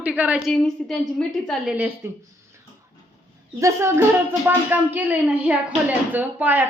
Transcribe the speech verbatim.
मोठी करायची नुसती त्यांची मिठी चाललेली असते. जसं घराचं बांधकाम केलंय ना ह्या खोल्यांचं पाया